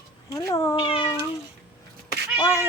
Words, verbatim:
Hello. Why